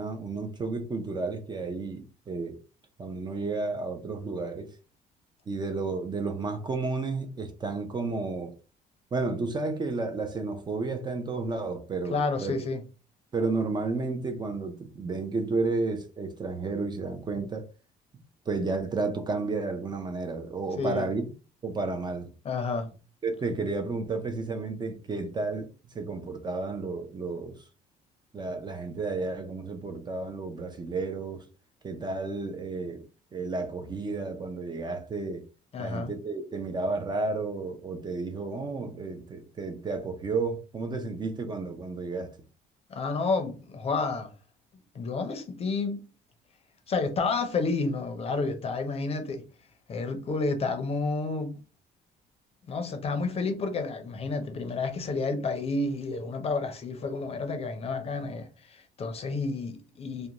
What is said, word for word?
unos choques culturales que hay eh, cuando uno llega a otros lugares. Y de, lo, de los más comunes están como, bueno, tú sabes que la, la xenofobia está en todos lados, pero, claro, pero, sí, sí. pero normalmente cuando ven que tú eres extranjero y se dan cuenta, pues ya el trato cambia de alguna manera, o sí. para bien o para mal. Ajá. Te quería preguntar precisamente qué tal se comportaban los, los la, la gente de allá, cómo se portaban los brasileros, qué tal eh, eh, la acogida cuando llegaste, la Ajá. gente te, te miraba raro o te dijo, oh, eh, te, te, te acogió, ¿cómo te sentiste cuando, cuando llegaste? Ah, no, Juan, yo me sentí, o sea, yo estaba feliz, ¿no? Claro, yo estaba, imagínate, Hércules, estaba como... No, o sea, estaba muy feliz porque, imagínate, primera vez que salía del país y de una para Brasil fue como, verdad, que vaina bacana. Entonces, y, y